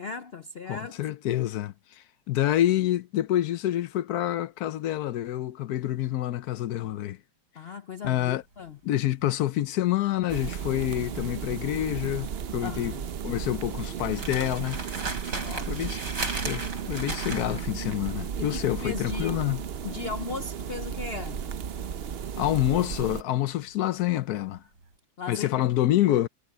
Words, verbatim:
Certo, Com certo. certeza. Daí, depois disso, a gente foi pra casa dela. Daí eu acabei dormindo lá na casa dela. Daí. Ah, coisa Ah, boa. daí a gente passou o fim de semana, a gente foi também pra igreja. Aproveitei, Aham. conversei um pouco com os pais dela. Foi bem, foi, foi bem sossegado o fim de semana. E E o o que que seu, foi fez tranquilo, de, né? de almoço? Tu fez o quê? Almoço, almoço eu fiz lasanha pra ela. Mas você Lasanha. falando do domingo?